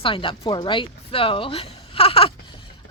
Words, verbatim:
signed up for, right? So